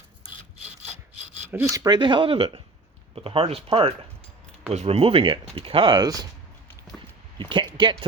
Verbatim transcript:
I just sprayed the hell out of it. But the hardest part was removing it, because you can't get to